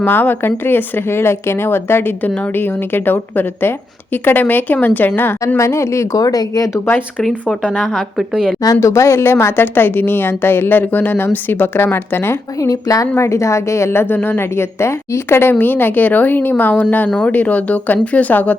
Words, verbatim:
ಮಾವ ಕಂಟ್ರಿ ಹೆಸರು ಹೇಳಕ್ಕೇನೆ ಒದ್ದಾಡಿದ್ದು ನೋಡಿ ಇವನಿಗೆ ಡೌಟ್ ಬರುತ್ತೆ. ಈ ಕಡೆ ಮೇಕೆ ಮಂಜಣ್ಣ ನನ್ನ ಮನೆಯಲ್ಲಿ ಗೋಡೆಗೆ ದುಬೈ ಸ್ಕ್ರೀನ್ ಫೋಟೋನ ಹಾಕ್ಬಿಟ್ಟು ನಾನು ದುಬೈಯಲ್ಲೇ ಮಾತಾಡ್ತಾ ಇದ್ದೀನಿ ಅಂತ ಎಲ್ಲರಿಗೂ ನಂಬಿಸಿ ಬಕ್ರ ಮಾಡ್ತಾನೆ. ರೋಹಿಣಿ ಪ್ಲಾನ್ ಮಾಡಿದ ಹಾಗೆ ಎಲ್ಲದನ್ನು ನಡೆಯುತ್ತೆ. ಈ ಕಡೆ ಮೀನಾಗೆ ರೋಹಿಣಿ ಮಾವನ್ನ ನೋಡಿರೋದು ಕನ್ಫ್ಯೂಸ್ ಆಗೋ